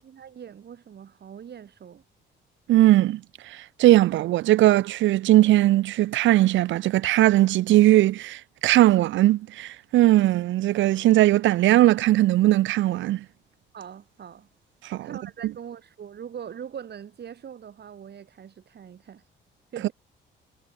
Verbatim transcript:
他演过什么好眼熟？嗯，这样吧，我这个去今天去看一下，把这个《他人及地狱》看完。嗯，这个现在有胆量了，看看能不能看完。好好，好的，看完再跟我说。如果如果能接受的话，我也开始看一看。